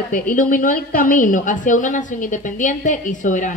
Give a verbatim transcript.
iluminó el camino hacia una nación independiente y soberana.